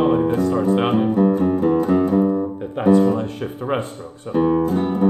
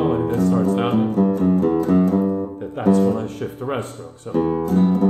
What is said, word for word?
melody that starts down, that that's when I shift the rest stroke. So